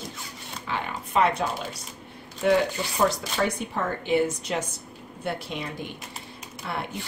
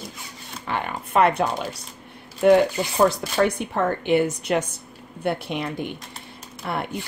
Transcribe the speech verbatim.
I don't know, five dollars. The, of course, the pricey part is just the candy. Uh, you